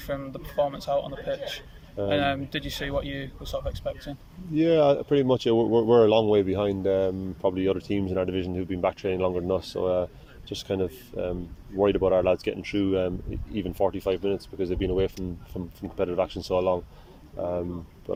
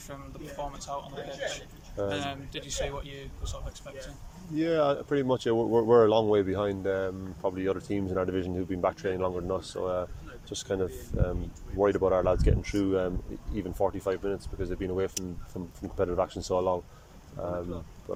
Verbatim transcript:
from the performance out on the pitch. Um, um, did you see what you were sort of expecting? Yeah, pretty much. Uh, we're, we're a long way behind um, probably other teams in our division who've been back training longer than us. So uh, just kind of um, worried about our lads getting through um, even forty-five minutes because they've been away from, from, from competitive action so long. Um, but